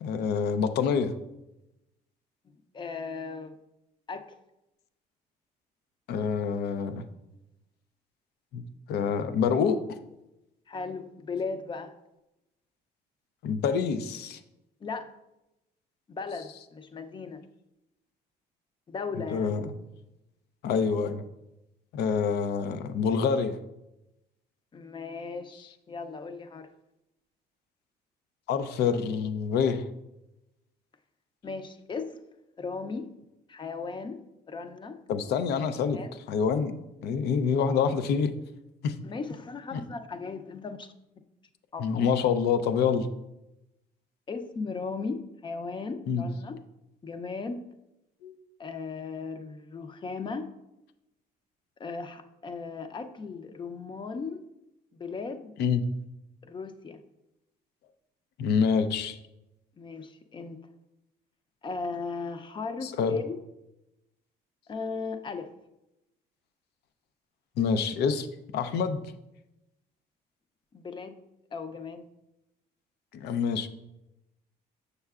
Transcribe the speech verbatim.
آه، بطانية. آه، أكل. آه، آه، برقوق. حلو، بلاد بقى. باريس. لا، بلد مش مدينة، دولة يعني. آه، أيوه أيوه. آه، بلغاريا. ماشي، يلا قول لي حرف. حرف الر. ماشي، اسم رامي. حيوان رنة. طب استني أنا أسألك جماد. حيوان. إيه إيه إيه واحدة واحدة فيه. ماشي، بس أنا حافظة الحاجات أنت مش مش حافظ. ما شاء الله، طب يلا. اسم رامي، حيوان رنة، جماد آه رخامة، آه ح- آه أكل رمان، بلاد مم. روسيا. ماشي. ماشي انت. آه حرف اسأل. ال آه ألف. ماشي، اسم أحمد. بلاد أو جماد. ماشي.